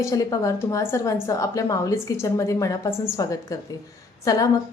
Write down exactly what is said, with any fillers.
वैशाली पवार तुम्हा सर्वांचं आपल्या माऊलीज किचनमध्ये मनापासून स्वागत करते. चला मग